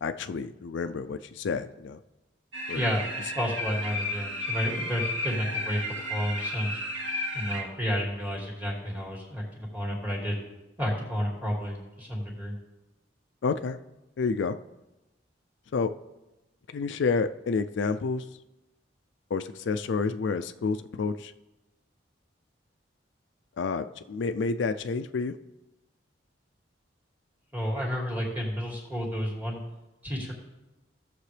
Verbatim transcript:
actually remember what she said, you know? Or, Yeah, it's possible I might have been. She might have been been like a wake up call in a sense. And uh, but yeah, I didn't realize exactly how I was acting upon it, but I did act upon it probably to some degree. okay, there you go. So, can you share any examples or success stories where a school's approach uh, ch- made, made that change for you? So I remember like in middle school there was one teacher